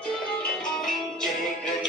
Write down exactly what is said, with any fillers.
(no speech)